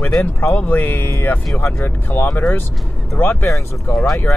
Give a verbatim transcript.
within probably a few hundred kilometers, the rod bearings would go, right? Your